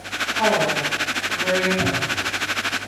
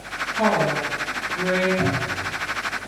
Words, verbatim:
Forward, three,